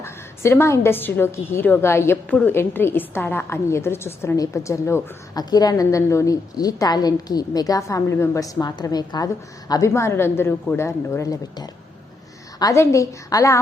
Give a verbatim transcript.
Cinema ఇండస్ట్రీలోకి హీరోగా ఎప్పుడు ఎంట్రీ ఇస్తాడా అని ఎదురు చూస్తున్న నేపథ్యంలో అకీరానందన్లోని ఈ టాలెంట్కి మెగా ఫ్యామిలీ మెంబర్స్ మాత్రమే కాదు అభిమానులందరూ కూడా నోరెళ్లబెట్టారు. అదండి అలా